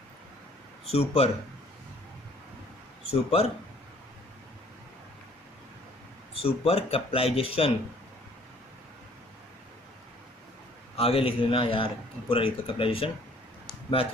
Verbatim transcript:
Super super super capitalisation, आगे लिख लेना यार पूरा लिखो कैपिटलाइजेशन। मैथ